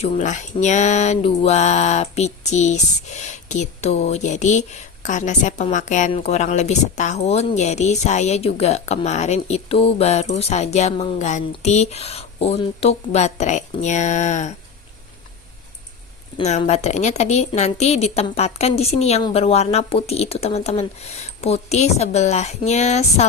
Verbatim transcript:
jumlahnya dua pieces gitu. Jadi karena saya pemakaian kurang lebih setahun, jadi saya juga kemarin itu baru saja mengganti untuk baterainya. Nah, baterainya tadi nanti ditempatkan di sini yang berwarna putih itu, teman-teman. Putih sebelahnya